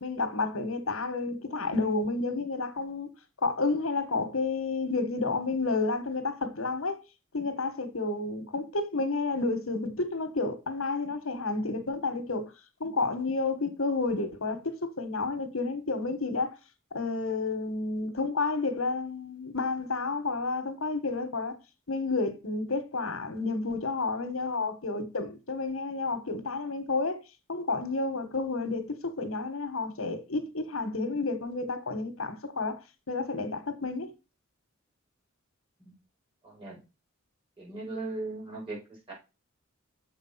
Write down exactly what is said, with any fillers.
mình gặp mặt với người ta rồi cái thái độ mình nhiều khi người ta không có ưng hay là có cái việc gì đó mình lờ làm cho người ta phật lòng ấy, thì người ta sẽ kiểu không thích mình hay là đối xử một chút, nhưng mà kiểu online thì nó sẽ hạn chế được hơn, tại vì kiểu không có nhiều cái cơ hội để gọi là tiếp xúc với nhau hay là chuyện, nên kiểu mình chỉ đã uh, thông qua việc là bàn giao, hoặc là thông qua việc là gọi là mình gửi kết quả nhiệm vụ cho họ rồi nhờ họ kiểu chấm cho mình hay nhờ họ kiểm tra cho mình thôi ấy. Không có nhiều và cơ hội để tiếp xúc với nhau nên là họ sẽ ít ít hạn chế với việc mà người ta có những cảm xúc, hoặc là người ta sẽ đánh giá thấp mình ấy. Công nhận, kiểu như là làm việc cứ sạch